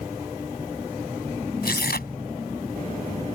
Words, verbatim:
(no speech)